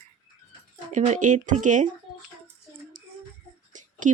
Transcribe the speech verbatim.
এবার এর থেকে কি